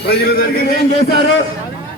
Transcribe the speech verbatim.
ప్రజలు జరిగింది ఏం చేశారు?